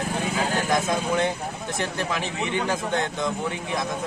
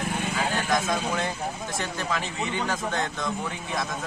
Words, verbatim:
आणि त्या डासामुळे तसेच ते पाणी विहिरींना सुद्धा येतं. बोरिंग आता